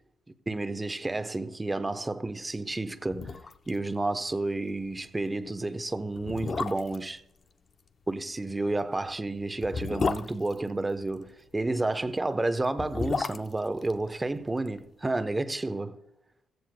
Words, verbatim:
de crime, eles esquecem que a nossa polícia científica e os nossos peritos, eles são muito bons. A Polícia Civil e a parte investigativa é muito boa aqui no Brasil. Eles acham que ah, o Brasil é uma bagunça, não vai, eu vou ficar impune. Ah, negativo.